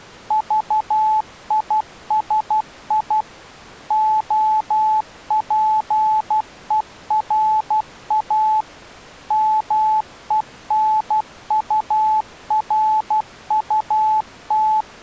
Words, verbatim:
(no speech)